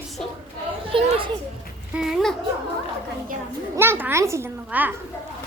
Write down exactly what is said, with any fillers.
ഞാൻ കാണിച്ചില്ലെന്ന് വാ.